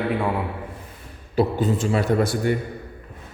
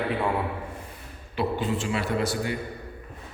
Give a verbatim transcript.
binanın doqquzuncu mərtəbəsidir.